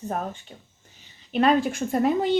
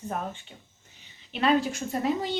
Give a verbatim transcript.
залишків. І навіть якщо це не мої